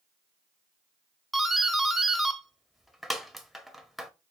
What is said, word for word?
(no speech)